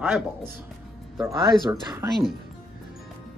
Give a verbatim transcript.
eyeballs. Their eyes are tiny.